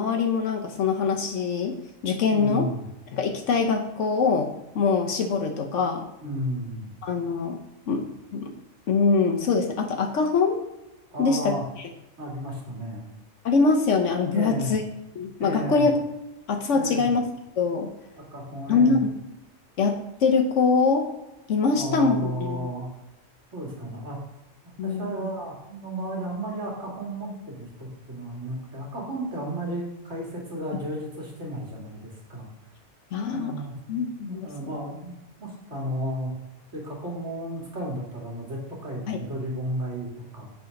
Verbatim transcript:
周りもなんかその話、受験の、なんか行きたい学校をもう絞るとか、うん。あの、うん、うん、そうですね。あと赤本でしたっあけ？あ、ありましたね。ありますよね、あの分厚い。えまあ、学校によっええて厚さは違いますけど、え赤本、あんなのえやってる子いましたもんね。ああ、そうですかね。あ、私うん、は、の周りあんまり赤本持ってる人っていうのはいなくて、赤本ってあんまり解説が充実してないじゃないですか。ああ、うだん、だからまあ、ですね。もし、あの、そういう過去問使うんだったら、あの、Z 回はい。帰の緑本がいいとか、